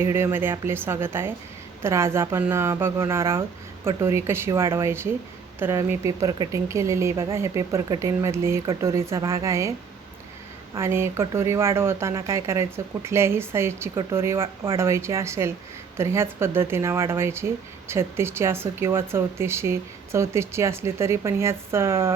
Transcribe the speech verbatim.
व्हिडिओमध्ये आपले स्वागत आहे। तर आज आपण बघणार आहोत कटोरी कशी वाढवायची। तर मी पेपर कटिंग केलेली आहे बघा। हे पेपर कटिंग मधली कटोरीचा भाग आहे आणि कटोरी वाढवताना काय करायचं, कुठल्याही साईजची कटोरी वा वाढवायची असेल तर ह्याच पद्धतीने वाढवायची। छत्तीस ची असो किंवा चौतीस ची चौतीस ची असली तरी पण ह्याच